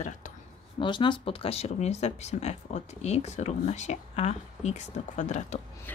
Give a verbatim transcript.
kwadratu. Można spotkać się również z zapisem f od x równa się ax do kwadratu.